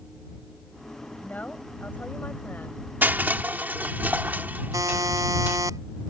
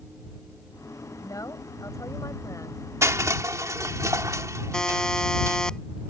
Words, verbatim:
No, I'll tell you my plan.